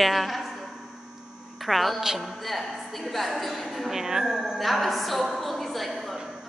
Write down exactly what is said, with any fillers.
Yeah. Crouch and think about doing that. Yeah. That was so cool. He's like, look.